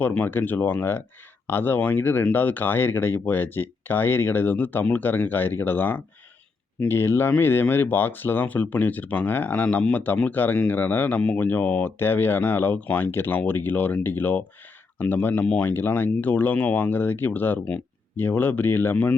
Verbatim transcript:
Super மார்க்கெட்னு சொல்லுவாங்க. அதை வாங்கிட்டு ரெண்டாவது காய்கறி கடைக்கு போயாச்சு. காய்கறி கடை இது வந்து தமிழ்காரங்க காய்கறி கடை தான். இங்கே எல்லாமே இதேமாதிரி பாக்ஸில் தான் ஃபில் பண்ணி வச்சுருப்பாங்க. ஆனால் நம்ம தமிழ்காரங்கிறனால நம்ம கொஞ்சம் தேவையான அளவுக்கு வாங்கிக்கிடலாம். ஒரு கிலோ ரெண்டு கிலோ அந்த மாதிரி நம்ம வாங்கிக்கலாம். ஆனால் இங்கே உள்ளவங்க வாங்குறதுக்கு இப்படி தான் இருக்கும். எவ்வளோ பெரிய லெமன்